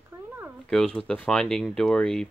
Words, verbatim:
I know. Goes with the Finding Dory